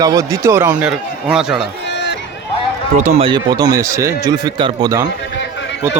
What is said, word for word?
वो দ্বিতীয় রাউন্ডের ঘোড়াছড়া প্রথম বাজে প্রথম এসছে জুলফিকার প্রধান প্রথম